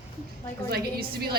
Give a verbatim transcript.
Like, like it used to be like